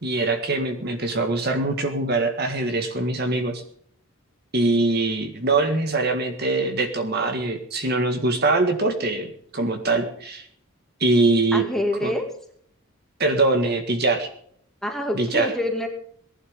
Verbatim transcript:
y era que me, me empezó a gustar mucho jugar ajedrez con mis amigos. Y no necesariamente de tomar, y- sino nos gustaba el deporte como tal. Y, co- ¿Ajedrez? perdón, eh, billar, Ah, ok, yo billar. no.